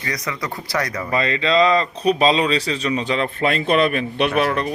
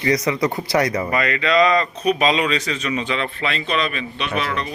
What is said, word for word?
racer তো খুব চাহিদা ভাই, এটা খুব ভালো রেসের জন্য, যারা ফ্লাইং করাবেন দশ বারো টাকা